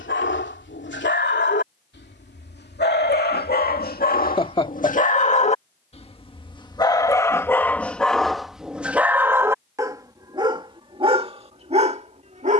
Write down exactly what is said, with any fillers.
(no speech)